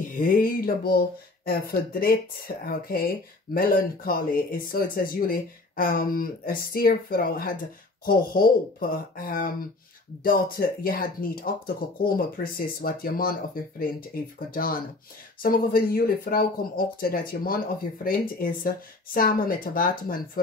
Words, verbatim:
heleboel uh, verdriet, oké, okay? Melancholy. So het is jullie um, stiervrouw had geholpen um, dat je had niet achtergekomen precies wat je man of je vriend heeft gedaan. Sommige van jullie vrouwen komen achter dat je man of je vriend is uh, samen met de waterman